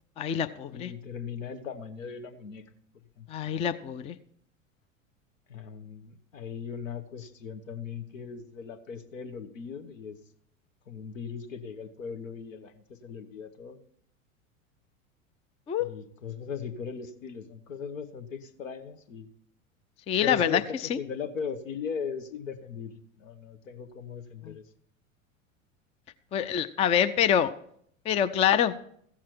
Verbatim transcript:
Ay, la y pobre. determina el tamaño de una muñeca, por ejemplo. Ay, la pobre. Am, hay una cuestión también que es de la peste del olvido y es como un virus que llega al pueblo y a la gente se le olvida todo. Uh, Y cosas así por el estilo. Son cosas bastante extrañas y... sí, Pero la sí, verdad esta que cuestión de sí. la pedofilia es indefendible. No, no tengo cómo defender eso. Pues, a ver, pero, pero claro.